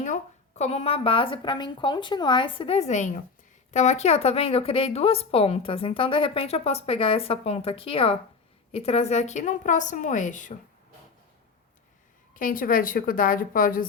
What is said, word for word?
como uma base para mim continuar esse desenho. Então, aqui, ó, tá vendo? Eu criei duas pontas. Então, de repente, eu posso pegar essa ponta aqui, ó, e trazer aqui num próximo eixo. Quem tiver dificuldade pode